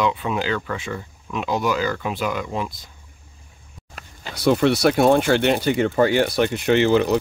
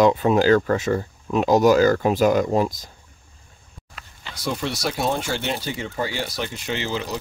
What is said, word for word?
out from the air pressure, and all the air comes out at once. So for the second launcher, I didn't take it apart yet so I could show you what it looks